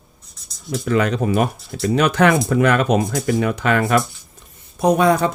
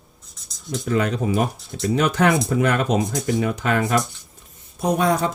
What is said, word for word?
ไม่เป็นไรครับผมเนาะให้เป็นแนวทางเพิ่นว่าครับผมให้เป็นแนวทางครับเพราะว่าครับ